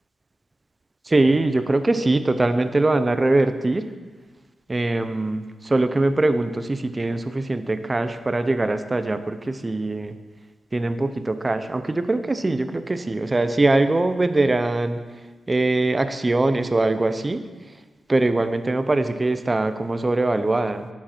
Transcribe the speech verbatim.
Sí, yo creo que sí, totalmente lo van a revertir. Em, solo que me pregunto si sí tienen suficiente cash para llegar hasta allá, porque sí eh, tienen poquito cash. Aunque yo creo que sí, yo creo que sí. O sea, si algo venderán eh, acciones o algo así, pero igualmente me parece que está como sobrevaluada.